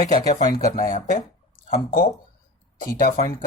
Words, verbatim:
क्या क्या फाइंड करना है यहाँ पे हमको? Theta find